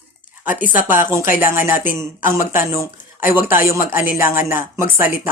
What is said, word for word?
At isa pa, kung kailangan natin ang magtanong, ay huwag tayong mag-alinlangan na magsalita.